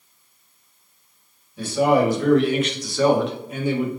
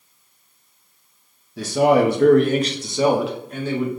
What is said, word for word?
They saw I was very anxious to sell it, and they would